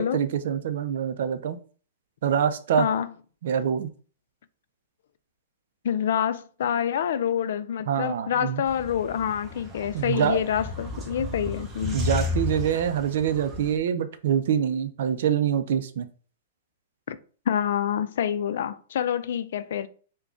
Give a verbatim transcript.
एक तरीके से आंसर मैं बता देता हूँ, रास्ता हाँ या रोड। रास्ता या रोड, मतलब हाँ, रास्ता और रोड, हाँ ठीक है सही, जा, ये रास्ता ये सही है। हम्म, जाती जगह है, हर जगह जाती है ये, बट हिलती नहीं है, हलचल नहीं होती इसमें। हाँ सही बोला, चलो ठीक है फिर।